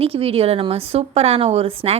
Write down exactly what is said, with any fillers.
இன்னைக்கு வீடியோவில் நம்ம சூப்பரான ஒரு ஸ்நாக்